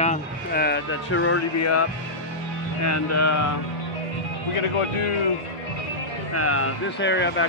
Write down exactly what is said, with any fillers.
Uh, that should already be up, and uh, we're gonna go do uh, this area back